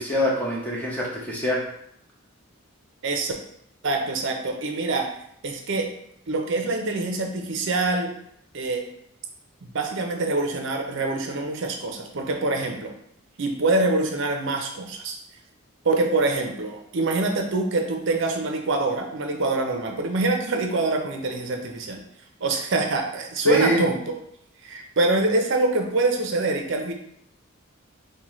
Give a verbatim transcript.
con inteligencia artificial. Eso, exacto, exacto. Y mira, es que lo que es la inteligencia artificial eh, básicamente revolucionar, revolucionó muchas cosas. Porque, por ejemplo, y puede revolucionar más cosas. Porque, por ejemplo, imagínate tú que tú tengas una licuadora, una licuadora normal, pero imagínate una licuadora con inteligencia artificial. O sea, suena sí. tonto, pero es algo que puede suceder y que al